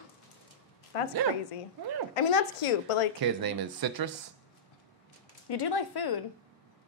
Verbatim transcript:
That's yeah. crazy. Yeah. I mean, that's cute, but like... Kid's name is Citrus. You do like food.